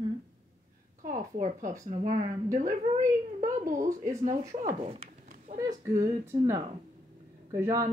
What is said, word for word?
Hmm. Call for Puffs and a Worm. Delivering bubbles is no trouble. Well, that's good to know. Because y'all